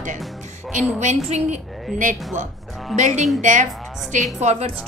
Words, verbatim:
inventory network, building depth, straightforward